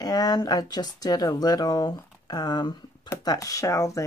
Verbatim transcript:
And I just did a little, um, put that shell there.